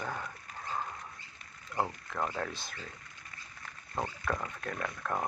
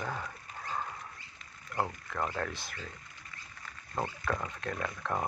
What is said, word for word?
Ah. Oh God, that is three. Oh God, I'm forgetting about the car.